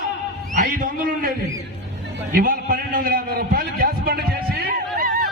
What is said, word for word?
ఐదు వందలు ఉండేది, ఇవాళ పన్నెండు వందల యాభై రూపాయలు గ్యాస్ బండ చేసి